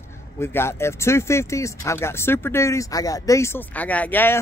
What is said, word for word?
We've got F two fifties, I've got Super Duties, I got diesels, I got gas.